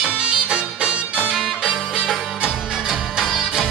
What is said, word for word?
(no speech)